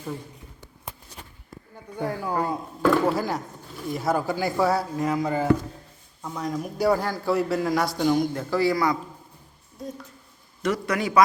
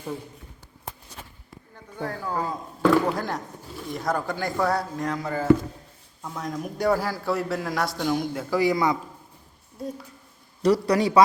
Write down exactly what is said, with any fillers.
ડબ્બો હે ને એ સારો કરી નાખ્યો હે ને અમારે આમાં એને મૂકી દેવાનો હે ને કવિબેનને નાસ્તાનો મૂકી દે. કવિ એમાં દૂધ તો નહીં